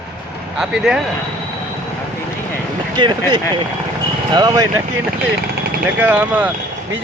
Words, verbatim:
આપી દે ને નક્કી નથી. હા ભાઈ નક્કી નથી નકર આમાં